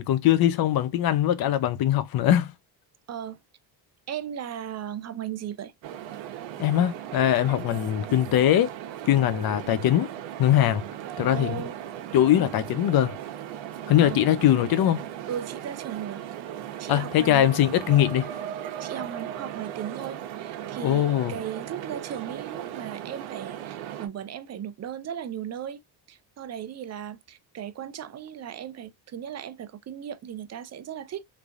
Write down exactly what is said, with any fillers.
Còn chưa thi xong bằng tiếng Anh với cả là bằng tin học nữa. Ờ, em là học ngành gì vậy? Em á, à, em học ngành kinh tế, chuyên ngành là tài chính, ngân hàng. Thực ra thì Ồ, chủ yếu là tài chính cơ. Hình như là chị ra trường rồi chứ đúng không? ừ chị ra trường rồi. Chị À, học thế cho ngành em xin ít kinh nghiệm đi. chị học ngành khoa học máy tính thôi. Ồ, Thì cái lúc ra trường ấy, lúc mà em phải phỏng vấn em phải nộp đơn rất là nhiều nơi. Sau đấy thì là cái quan trọng ấy là em phải thứ nhất là em phải có kinh nghiệm thì người ta sẽ rất là thích.